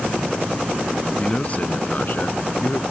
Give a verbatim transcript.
You know, said Natasha, you have